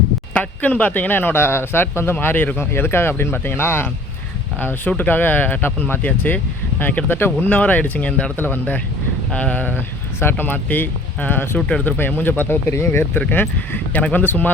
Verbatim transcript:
டக்குன்னு பார்த்தீங்கன்னா என்னோடய ஷர்ட் வந்து மாறி இருக்கும். எதுக்காக அப்படின்னு பார்த்தீங்கன்னா ஷூட்டுக்காக டப்புன்னு மாற்றியாச்சு. கிட்டத்தட்ட ஒன் ஹவர் ஆகிடுச்சிங்க இந்த இடத்துல வந்த ஷர்ட்டை மாற்றி ஷூட் எடுத்துருப்பேன். என் மூஞ்சை பார்த்தா தெரியும், வேர்த்துருக்கேன். எனக்கு வந்து சும்மா